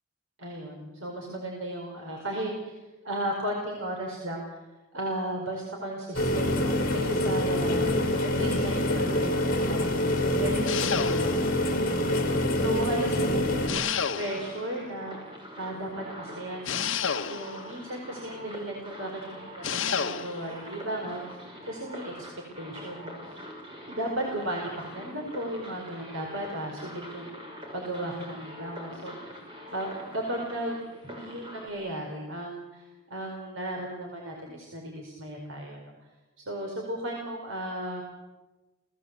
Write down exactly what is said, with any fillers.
Ayun. So, mas maganda yung, ah, kahit, ah, konting oras lang, ah, basta consistent sa midnight routine mo, very effective. So, wala kasing pressure na, ah, dapat masaya yung minsan kasi yung dahilan kung bakit hindi natin ginagawa yung libangan kasi may expectation. Dapat umalimaknan lang 'to, yung mga gano'n. Dapat, ah, sulit yung paggawa ko ng libangan. So, um, kapag nag hindi yun nangyayari, ang ang nararamdaman natin is nadidismaya tayo 'no. So, subukan mong, ah